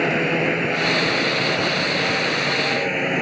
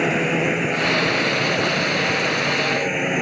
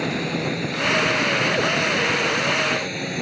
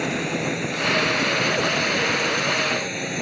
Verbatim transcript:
(no speech)